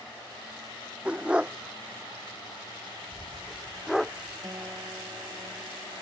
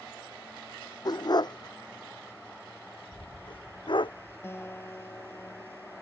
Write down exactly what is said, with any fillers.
(no speech)